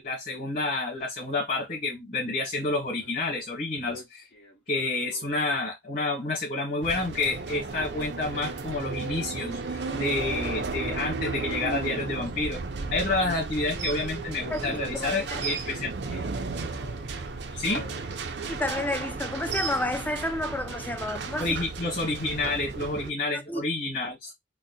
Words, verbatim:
la segunda, la segunda parte que vendría siendo los originales, Originals, que es una, una, una secuela muy buena, aunque esta cuenta más como los inicios de, de antes de que llegara Diarios de Vampiro. Hay otras actividades que obviamente me gusta realizar y especialmente. ¿Sí? Sí, también la he visto. ¿Cómo se llamaba esa? Esa no me acuerdo cómo se llamaba. Origi los originales, los originales, Originals.